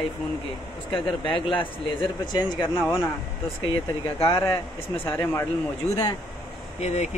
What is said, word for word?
IPhone के, उसका अगर बैक ग्लास लेज़र पे चेंज करना हो ना तो उसका ये तरीकाकार है। इसमें सारे मॉडल मौजूद हैं। ये देखिए